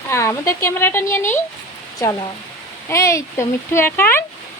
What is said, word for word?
আমাদের ক্যামেরাটা নিয়ে নিই, চলো। এই তো মিঠু এখন